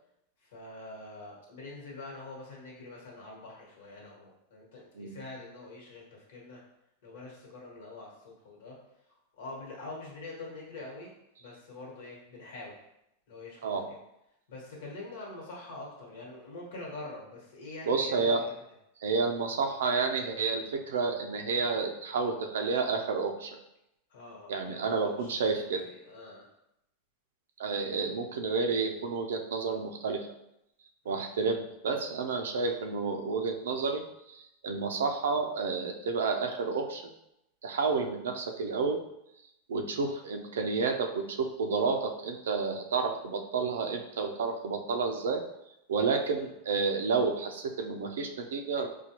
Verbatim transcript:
فبننزل بقى انا هو مثلا نجري مثلا على البحر شويه انا وهو، فاهم انت، مم. يساعد ان هو ايه يشغل تفكيرنا، لو بلاش سيجاره من الاول على الصبح وده. اه بن- اه مش بنقدر نجري قوي، بس برضه ايه بنحاول اللي هو يشغل اه تفكيرنا. بس كلمني عن المصحة اكتر، يعني ممكن اجرب بس ايه يعني بص، بيعمل هي ايه وكده. هي المصحة يعني هي الفكرة إن هي تحاول تخليها آخر أوبشن. اه اه يعني أنا تبقى بكون مش شايف كده. اساسي اه. آه، ممكن غيري يكون وجهة نظر مختلفة مم. واحترمها، بس أنا شايف إنه وجهة نظري المصحة آه، تبقى آخر أوبشن. تحاول من نفسك الأول، وتشوف إمكانياتك وتشوف قدراتك أنت، تعرف تبطلها إمتى وتعرف تبطلها إزاي. ولكن آه، لو حسيت إنه مفيش نتيجة،